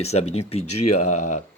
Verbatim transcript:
Sabi niyo, P G, uh,